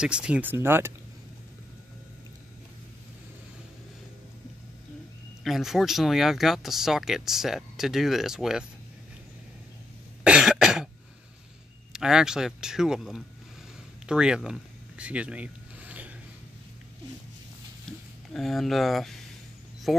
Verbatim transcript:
sixteenth nut. And fortunately, I've got the socket set to do this with. I actually have two of them. Three of them, excuse me. And, uh...